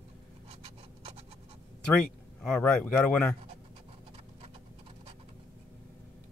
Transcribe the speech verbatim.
Three. All right, we got a winner.